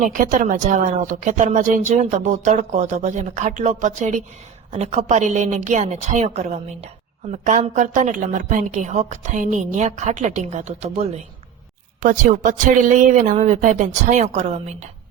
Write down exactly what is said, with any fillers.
ખેતરમાં જવાનું હતું. ખેતરમાં જઈને જોયું તો બહુ તડકો હતો. પછી અમે ખાટલો પછેડી અને ખપારી લઈને ગયા અને છાંયો કરવા માંડ્યા. અમે કામ કરતા ને એટલે મારા ભાઈને કઈ હક થાય નહીં, ન્યા ખાટલે ટીંગાતું તો બોલો. પછી હું પછેડી લઈ આવી ને અમે બે ભાઈ બેન છાંયો કરવા માંડ્યા.